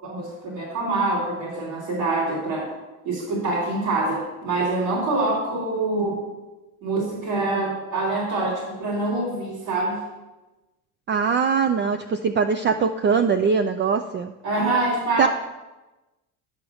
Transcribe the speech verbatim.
uma música pra me acalmar, ou pra me ajudar na ansiedade, ou pra escutar aqui em casa. Mas eu não coloco música aleatória, tipo, pra não ouvir, sabe? Ah, não, tipo assim, pra deixar tocando ali o negócio. Aham, tipo, ah, Tá,